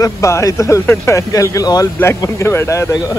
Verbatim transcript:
भाई तो हेलमेट पहन के बिल्कुल ऑल ब्लैक बन के बैठा है, देखो।